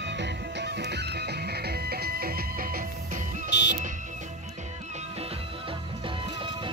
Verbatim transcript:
(no speech)